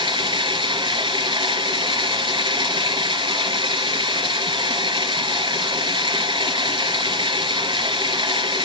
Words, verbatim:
(no speech)